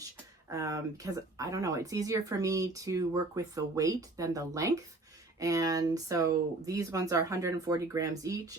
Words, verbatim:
um, because I don't know, it's easier for me to work with the weight than the length. And so these ones are one hundred forty grams each.